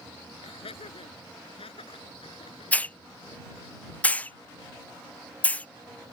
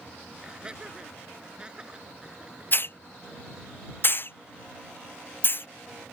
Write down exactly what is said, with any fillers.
(no speech)